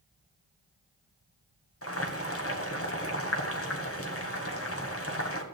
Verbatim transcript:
(no speech)